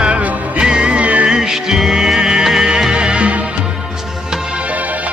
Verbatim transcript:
içtim.